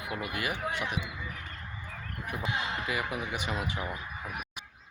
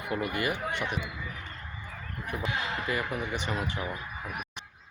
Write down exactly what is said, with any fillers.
Follow দিয়ে সাথে এটাই আপনাদের কাছে আমার চাওয়া।